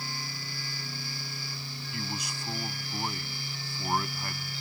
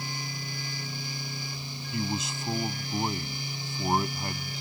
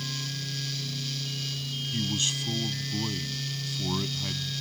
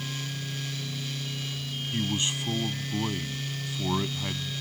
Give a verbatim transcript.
He was full of blame, for it had